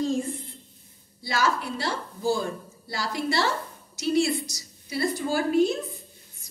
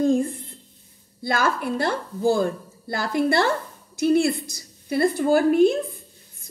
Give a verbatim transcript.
is laugh in the word. Laughing the tiniest. Tiniest word means